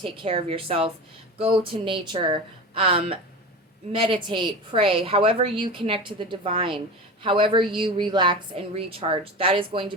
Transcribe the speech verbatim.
take care of yourself, go to nature, um, meditate, pray, however you connect to the divine, however you relax and recharge, that is going to